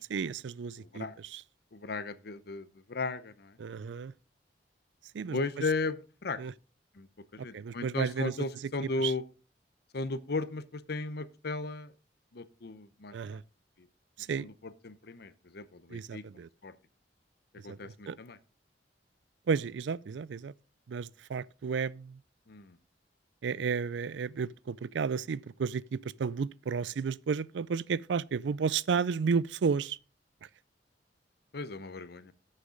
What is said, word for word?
Sim, essas duas o, Bra equipas. o Braga de, de- de Braga, não é? Aham. Sim, mas Depois depois é fraco, hã, é muito pouca ok, gente. mas Ou depois então vais ver são as aqueles outras que são equipas. do, são do Porto, mas depois têm uma costela de outro clube mais fraco. Aham. E, e estão Sim, do Porto sempre primeiro, por exemplo, ou do Benfica, ou do exatamente, Sporting, que acontece exatamente. muito Hã, também. pois, exato, exato, exato. Mas de facto é Hum, é é é é muito complicado assim, porque as equipas estão muito próximas, depois depois o que é que faz? Que vão para os estádios mil pessoas. Pois é, uma vergonha.